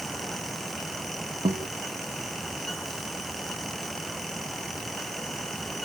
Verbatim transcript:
(no speech)